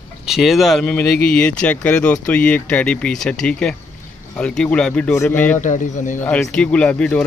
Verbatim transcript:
छः हज़ार में मिलेगी। ये चेक करें दोस्तों, ये एक टैडी पीस है, ठीक है, हल्की गुलाबी डोरे में, हल्की गुलाबी डोरे